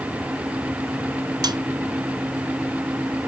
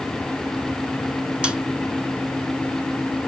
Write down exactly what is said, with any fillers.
(no speech)